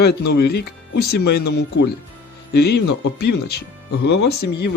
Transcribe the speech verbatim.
Новий рік у сімейному колі. І рівно опівночі глава сім'ї